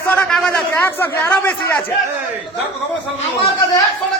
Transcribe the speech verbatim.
একশো টাকা কাগজ আছে, একশো গ্যারো বেশি আছে আমার কাছে একশো টাকা